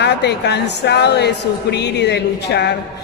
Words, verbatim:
Cansado de sufrir y de luchar,